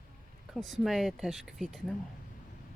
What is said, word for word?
Kosmeje też kwitną.